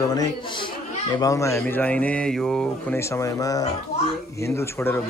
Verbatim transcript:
भने नेपालमा हामी चाहिने यो कुनै समयमा हिन्दू छोडेर